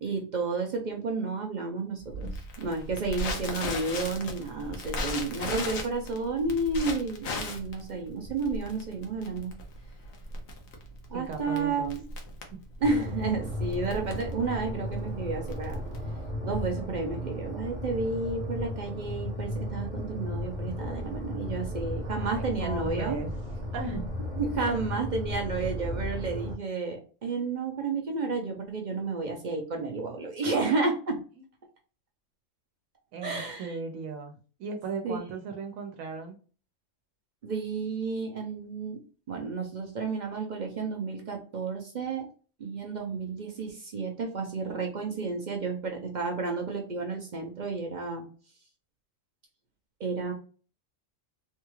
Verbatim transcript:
Y todo ese tiempo no hablamos nosotros. No es que seguimos siendo amigos ni nada. O sea, me rompió el corazón y, y nos seguimos siendo amigos, nos seguimos hablando. Hasta... sí, de repente, una vez creo que me escribió así para... Dos veces por ahí me escribió. Ay, te vi por la calle y parece que estabas con tu novio porque estaba de la mano. Y yo así, jamás tenía novio. Jamás tenía novio yo, pero le dije, eh, no, para mí que no era yo, porque yo no me voy así ahí con él, wow, lo dije. ¿En serio? ¿Y después de sí. cuánto se reencontraron? Sí, en, bueno, nosotros terminamos el colegio en dos mil catorce y en dos mil diecisiete fue así re coincidencia. Yo esper- estaba esperando colectivo en el centro y era, era